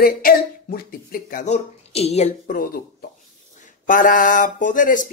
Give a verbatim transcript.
el multiplicador y el producto. Para poder explicar